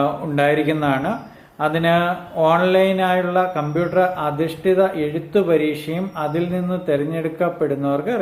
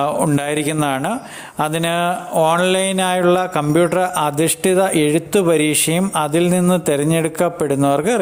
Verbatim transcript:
ഉണ്ടായിരിക്കുന്നതാണ്. അതിന് ഓൺലൈനായുള്ള കമ്പ്യൂട്ടർ അധിഷ്ഠിത എഴുത്തു പരീക്ഷയും അതിൽ നിന്ന് തിരഞ്ഞെടുക്കപ്പെടുന്നവർക്ക്